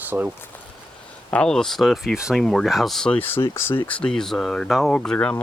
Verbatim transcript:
So all of the stuff you've seen where guys say six sixties uh, dogs are got